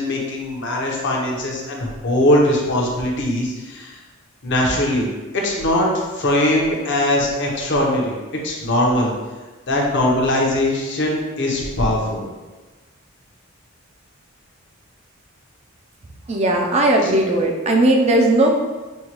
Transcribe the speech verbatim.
making, marriage finances, and whole responsibilities naturally. It's not framed as extraordinary, it's normal. That normalization is powerful. Yeah, I agree to it. I mean, there's no